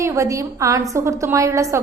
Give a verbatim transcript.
യുവതിയും ആൺസുഹൃത്തുമായുള്ള